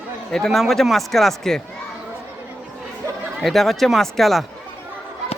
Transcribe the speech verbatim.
এটার নাম হচ্ছে মাসকালা। আজকে এটা হচ্ছে মাসকালা।